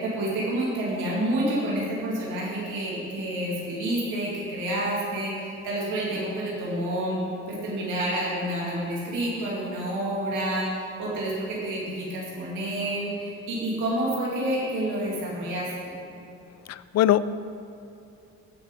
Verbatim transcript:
¿Te pudiste como encariñar mucho con este personaje que que escribiste, que creaste? Tal vez por el tiempo que te tomó, pues, terminar alguna algún escrito, alguna obra, o tal vez porque te identificas con él. ¿Y y cómo fue que que lo desarrollaste? Bueno,